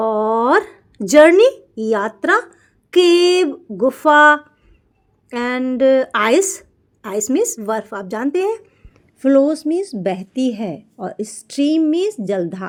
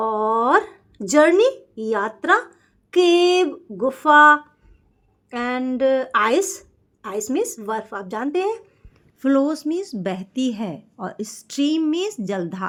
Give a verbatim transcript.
और जर्नी यात्रा, केव गुफा, एंड आइस, आइस मीन्स बर्फ आप जानते हैं, फ्लोस मीन्स बहती है, और स्ट्रीम मीन्स जलधार।